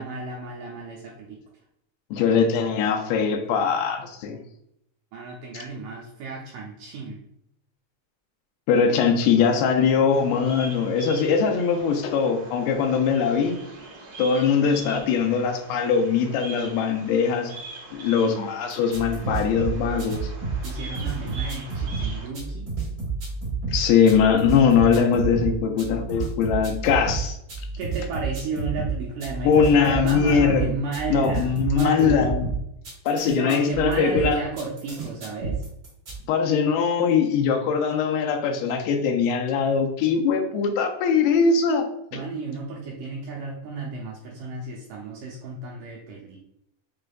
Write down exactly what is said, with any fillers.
Mala, mala, mala esa película. Yo le tenía fe, parce. Mano, téngale más fe a Chanchín. Pero Chanchi ya salió, mano. Eso sí, esa sí me gustó. Aunque cuando me la vi, todo el mundo estaba tirando las palomitas, las bandejas, los vasos malparidos vagos. Hicieron también la de Chichibuki. Sí, man. No, no hablemos de esa hijo de puta película. Gas. ¿Qué te pareció la película de Minecraft? Una mierda. Mala, no, mala. Parce, yo no he visto la película. Cortico, ¿sabes? Parce, no, y, y yo acordándome de la persona que tenía al lado. ¡Qué hijo de puta pereza! Man, y uno porque tiene que hablar con las demás personas si estamos es contando de películas.